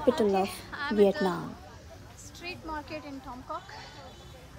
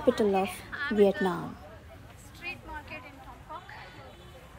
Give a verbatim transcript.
capital of Vietnam. Street market in Tom Kok.